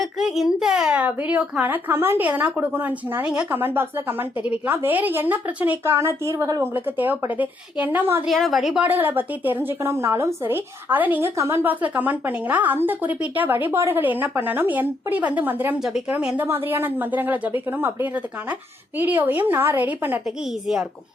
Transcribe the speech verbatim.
இந்த வீடியோக்கான கமெண்ட் எதனா கொடுக்கணும்னு சொன்னா நீங்க கமெண்ட் பாக்ஸ்ல கமெண்ட் தெரிவிக்கலாம். வேற என்ன பிரச்சனைக்கான தீர்வுகள் உங்களுக்கு தேவைப்படுது, என்ன மாதிரியான வழிபாடுகளை பத்தி தெரிஞ்சுக்கணும்னாலும் சரி, அதை நீங்க கமெண்ட் பாக்ஸ்ல கமெண்ட் பண்ணீங்கன்னா அந்த குறிப்பிட்ட வழிபாடுகள் என்ன பண்ணணும், எப்படி வந்து மந்திரம் ஜபிக்கணும், எந்த மாதிரியான மந்திரங்களை ஜபிக்கணும் அப்படின்றதுக்கான வீடியோவையும் நான் ரெடி பண்ணறதுக்கு ஈஸியா இருக்கும்.